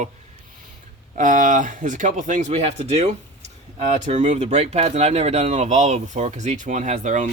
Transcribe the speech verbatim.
Uh, there's a couple things we have to do uh, to remove the brake pads, and I've never done it on a Volvo before because each one has their own